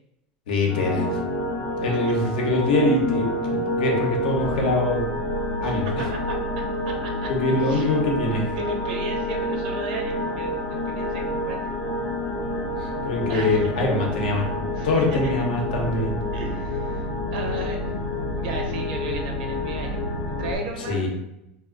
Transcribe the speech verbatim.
Literal. En el diecisiete que tiene y, y que es porque todo congelado años. Porque es lo único que tiene. Tiene experiencia, pero solo de años, porque experiencia completa. Porque Iron Man tenía más. Thor tenía más también. Ah, ya, sí, yo creo que también es mi año. ¿Entre Iron Man? Sí.